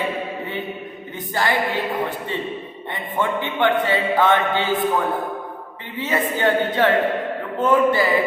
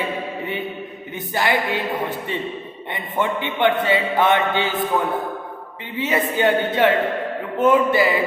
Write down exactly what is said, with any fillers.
reside in hostel and forty percent are day scholar. Previous year result report that